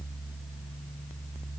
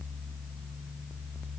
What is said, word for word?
(no speech)